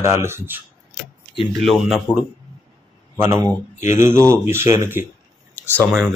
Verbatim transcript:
ఆలోచించు. ఇంటిలో ఉన్నప్పుడు మనము ఏదేదో విషయానికి సమయం